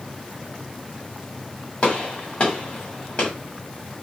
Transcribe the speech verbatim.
(no speech)